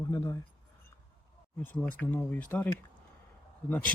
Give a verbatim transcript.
виглядає. Ось власне новий і старий. Значить